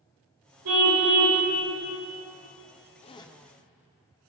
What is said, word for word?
(no speech)